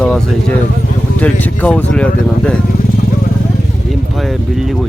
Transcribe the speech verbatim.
나와서 이제 호텔 체크아웃을 해야 되는데 인파에 밀리고